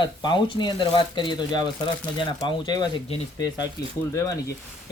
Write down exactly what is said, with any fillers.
પાઉચની અંદર વાત કરીએ તો જો આવા સરસ મજાના પાઉચ આવ્યા છે જેની સ્પેસ આટલી ફૂલ રહેવાની છે।